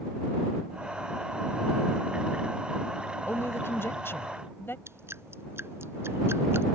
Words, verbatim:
Only the conjecture that